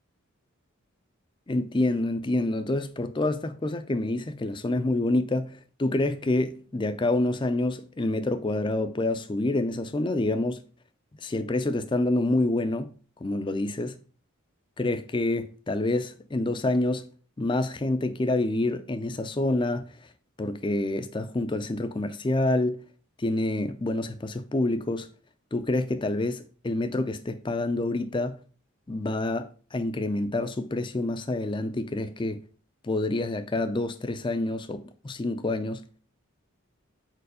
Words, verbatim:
Entiendo, entiendo. Entonces, por todas estas cosas que me dices que la zona es muy bonita, ¿tú crees que de acá a unos años el metro cuadrado pueda subir en esa zona? Digamos, si el precio te están dando muy bueno, como lo dices, ¿crees que tal vez en dos años más gente quiera vivir en esa zona porque está junto al centro comercial, tiene buenos espacios públicos? ¿Tú crees que tal vez el metro que estés pagando ahorita va a incrementar su precio más adelante y crees que podrías de acá a dos, tres años o, o cinco años